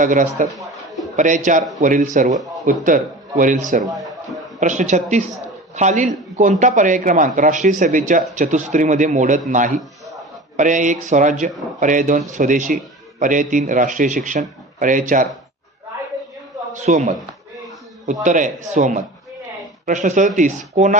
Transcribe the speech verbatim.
एकाग्र असतात. पर्याय चार वरील सर्व. उत्तर वरील सर्व. प्रश्न छत्तीस. खालील कोणता पर्याय क्रमांक राष्ट्रीय सभेच्या चतुसूत्रीमध्ये मोडत नाही? पर्याय एक स्वराज्य, पर्याय दोन स्वदेशी, पर्याय तीन राष्ट्रीय शिक्षण, पर्याय चार स्वमत. उत्तर आहे स्वमत. प्रश्न सदतीस. कोणा